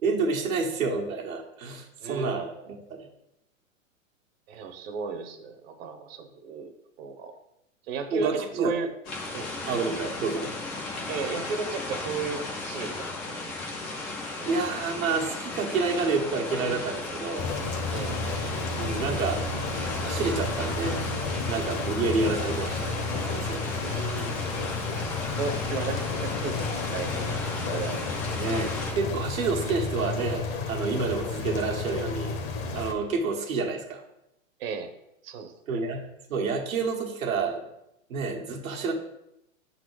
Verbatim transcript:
エントリーしてないっすよみたいな、そんな、やっぱね。え、でもすごいですね。なかなかそういうところが。じゃあ野球だとそういう。あ、ごめんなさい、どうぞ。え、野球だとそういうシーン。いやー、まあ、好きか嫌いかで言ったら嫌いだったんですけど、うん、なんか、走れちゃったんで、なんか無理やりやらされてました。結構走るの好きな人はね、あの今でも続けてらっしゃるように、あの結構好きじゃないですか。ええ、そうです。でもね、そう野球の時からね、ずっと走ら